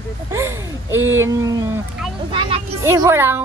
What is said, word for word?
Et, et voilà.